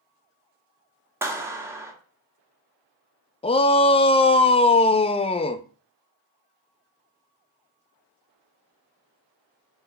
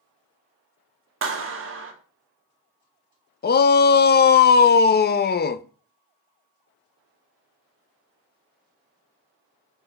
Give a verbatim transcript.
Oh!